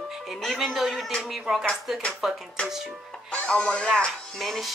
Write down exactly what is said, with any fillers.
And even though you did me wrong, I still can fucking diss you. I won't lie, man, this